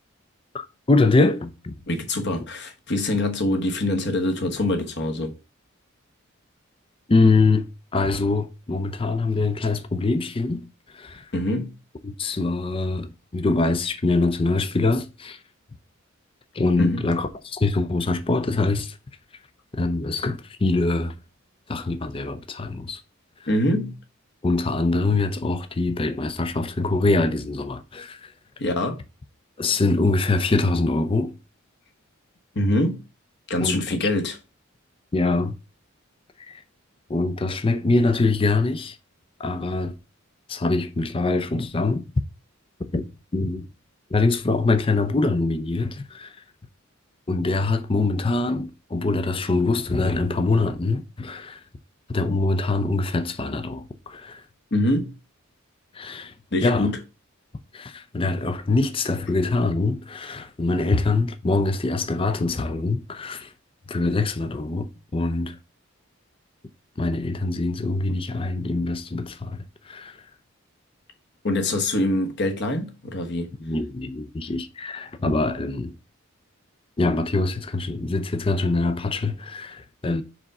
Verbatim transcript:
Gut, und dir? Mir geht's super. Wie ist denn gerade so die finanzielle Situation bei dir zu Hause? Mm, Also, momentan haben wir ein kleines Problemchen. Mhm. Und zwar, wie du weißt, ich bin ja Nationalspieler und Mhm. Lacrosse ist nicht so ein großer Sport. Das heißt, ähm, es gibt viele Sachen, die man selber bezahlen muss. Mhm. Unter anderem jetzt auch die Weltmeisterschaft in Korea diesen Sommer. Ja. Es sind ungefähr viertausend Euro. Mhm. Ganz schön Und viel Geld. ja, und das schmeckt mir natürlich gar nicht, aber das habe ich mittlerweile schon zusammen. Mhm. Allerdings wurde auch mein kleiner Bruder nominiert. Und der hat momentan, obwohl er das schon wusste seit ein paar Monaten, hat er momentan ungefähr zweihundert Euro. Mhm. Nicht Ja, gut. und er hat auch nichts dafür getan. Und meine Eltern, morgen ist die erste Ratenzahlung für sechshundert Euro. Und meine Eltern sehen es irgendwie nicht ein, ihm das zu bezahlen. Und jetzt hast du ihm Geld leihen? Oder wie? Nee, nee, nicht ich. Aber ähm, ja, Matthäus jetzt ganz schön, sitzt jetzt ganz schön in der Patsche. Ähm,